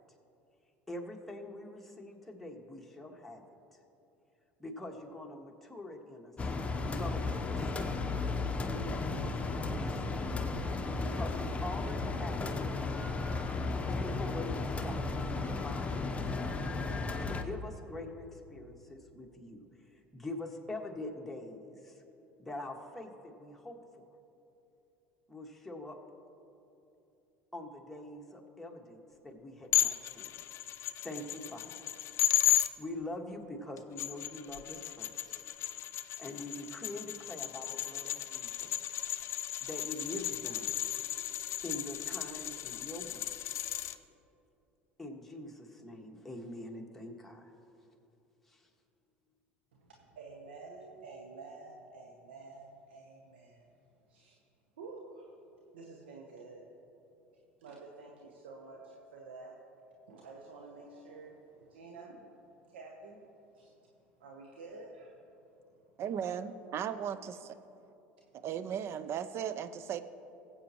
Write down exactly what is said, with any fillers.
Everything we receive today, we shall have it. Because you're going to mature it in us. You're going to because we already have it. Give us greater experiences with you. Give us evident days that our faith that we hope for will show up on the days of evidence that we had not seen. Thank you, Father. We love you because we know you love us first. And we decree and declare by the blood of Jesus that it is done in your time and your way. In Jesus' name, amen, and thank God. Amen, amen, amen, amen. Woo. This has been good. Mother, thank you so much for that. I just want to make sure, Gina, Kathy, are we good? Amen. I want to say, amen. That's it. And to say